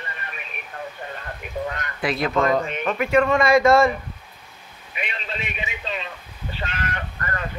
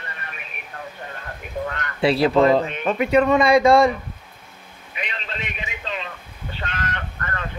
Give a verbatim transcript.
Thank you po. O, picture muna, idol. Ngayon, bali, ganito. Sa, ano,